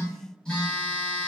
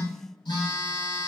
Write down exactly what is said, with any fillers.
(no speech)